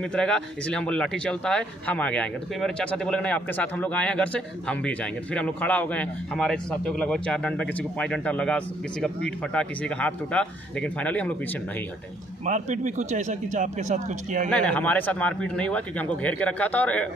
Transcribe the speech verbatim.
मित्र रहेगा, इसलिए हम बोले लाठी चलता है, हम आगे आएंगे। तो फिर मेरे चार साथी बोले नहीं आपके साथ हम लोग आए हैं घर से, हम भी जाएंगे। फिर हम लोग खड़ा हो गए। हमारे साथियों को लगभग चार डंडा, किसी को पाँच डंडा लगा, किसी का पीठ फटा, किसी का हाथ टूटा, लेकिन फाइनली हम लोग पीछे नहीं हटे। मारपीट भी कुछ ऐसा कि आपके साथ कुछ किया गया? नहीं नहीं, हमारे साथ मारपीट नहीं हुआ क्योंकि हमको घेर के रखा था और